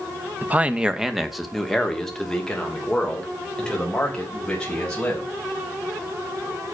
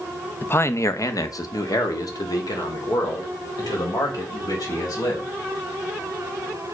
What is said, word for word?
The pioneer annexes new areas to the economic world and to the market in which he has lived.